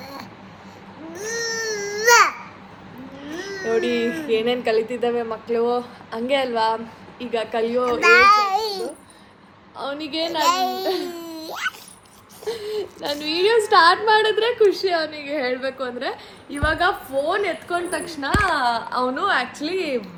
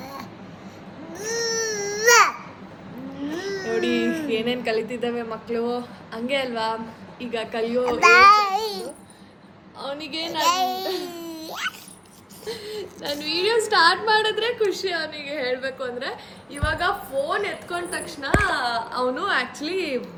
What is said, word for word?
ನೋಡಿ ಏನೇನು ಕಲಿತಿದ್ದಾವೆ ಮಕ್ಕಳು, ಹಂಗೆ ಅಲ್ವಾ ಈಗ ಕಲಿಯೋ ಅವನಿಗೆ ನಾನು ನಾನು ವಿಡಿಯೋ ಸ್ಟಾರ್ಟ್ ಮಾಡಿದ್ರೆ ಖುಷಿ ಅವನಿಗೆ ಹೇಳಬೇಕು ಅಂದರೆ. ಇವಾಗ ಫೋನ್ ಎತ್ಕೊಂಡ ತಕ್ಷಣ ಅವನು ಆ್ಯಕ್ಚುಲಿ